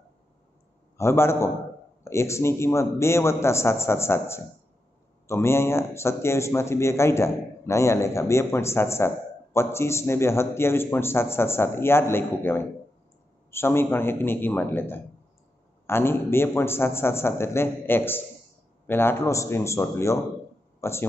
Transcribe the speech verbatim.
હવે બાળકો એક્સની કિંમત બે વત્તા સાત સાત સાત છે, તો મેં અહીંયા સત્યાવીસમાંથી બે કાઢ્યા ને અહીંયા લખ્યા બે પોઈન્ટ સાત સાત, પચીસ ને બે સત્યાવીસ પોઈન્ટ સાત સાત સાત, યાદ લખ્યું કહેવાય સમીકરણ એકની કિંમત લેતા. આની બે પોઈન્ટ સાત સાત સાત એટલે એક્સ. પહેલાં આટલો સ્ક્રીનશોટ લ્યો, પછી